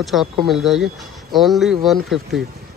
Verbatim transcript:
आपको मिल जाएगी only one fifty.